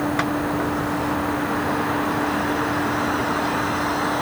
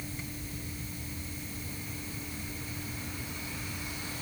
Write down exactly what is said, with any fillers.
(no speech)